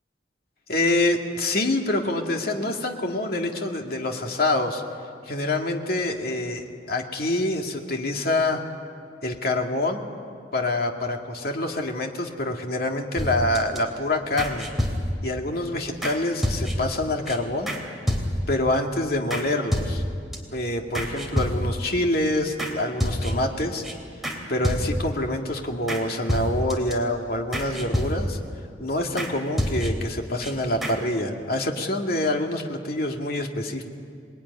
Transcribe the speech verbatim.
Eh, sí, pero como te decía, no es tan común el hecho de, de los asados. Generalmente eh, aquí se utiliza el carbón para, para cocer los alimentos, pero generalmente la, la pura carne y algunos vegetales se pasan al carbón, pero antes de molerlos. Eh, por ejemplo, algunos chiles, algunos tomates, pero en sí complementos como zanahoria o algunas verduras no es tan común que, que se pasen a la parrilla, a excepción de algunos platillos muy específicos.